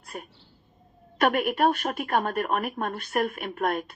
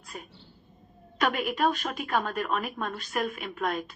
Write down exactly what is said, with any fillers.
তবে এটাও সঠিক আমাদের অনেক মানুষ সেলফ এমপ্লয়েড।